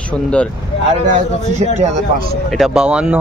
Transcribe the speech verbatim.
সুন্দর। আর এটা ছেষট্টি হাজার পাঁচশো, এটা বাউান্ন